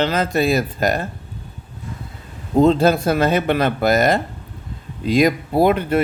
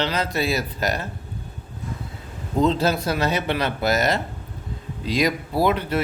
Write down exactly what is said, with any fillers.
करना चाहिए था, उस ढंग से नहीं बना पाया। ये पोर्ट जो